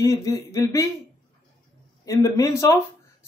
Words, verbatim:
he will be in the means of